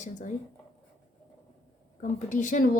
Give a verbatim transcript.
sorry competition